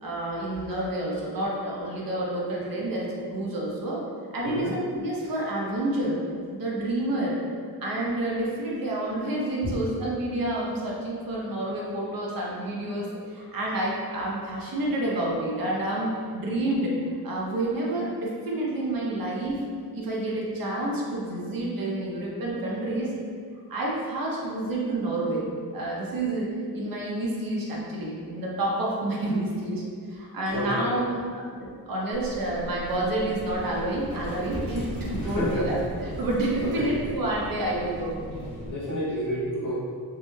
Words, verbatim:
uh, in Norway also. Not only the local train, there is a cruise also, and it is a place for adventure, the dreamer. And uh, definitely, I always in social media, I'm searching for Norway photos and videos, and I am passionate about it, and I'm dreamed. Uh, whenever, definitely in my life, if I get a chance to visit in European countries, I first visit to Norway. Uh, this is in my wish list actually, in the top of my wish list. And now, honest, uh, my budget is not allowing, allowing to go there. But definitely one day I will go. Definitely, we will go.